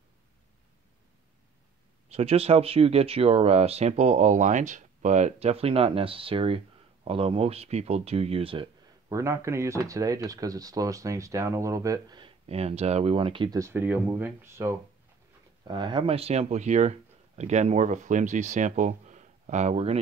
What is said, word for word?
So it just helps you get your uh, sample aligned, but definitely not necessary, although most people do use it. We're not going to use it today just because it slows things down a little bit, and uh, we want to keep this video moving. So uh, I have my sample here, again more of a flimsy sample. Uh, we're going to